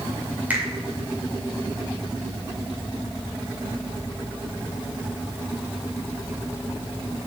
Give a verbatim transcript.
(no speech)